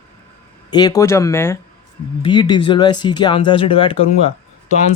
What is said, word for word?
ए को जब मैं बी डिविजल बाय सी के आंसर से डिवाइड करूँगा तो आंसर